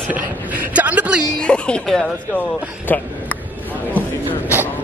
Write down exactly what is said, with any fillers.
Time to bleed! Yeah, let's go. Cut.